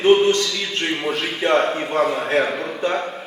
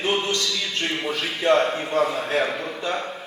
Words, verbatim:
Додосліджуємо життя Івана Гербурта.